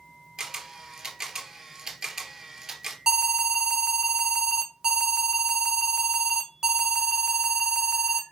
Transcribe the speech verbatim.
(no speech)